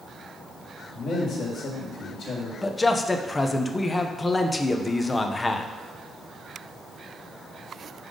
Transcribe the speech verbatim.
The men said something to each other. But just at present, we have plenty of these on hand.